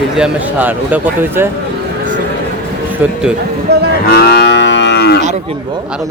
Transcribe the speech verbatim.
বেলজিয়ামের ষাট, ওটা কত হয়েছে? সত্তর। আরো কিনবো, আরো